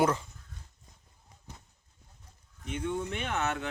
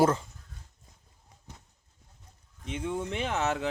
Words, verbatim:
இதுவுமே ஆர்கானிக்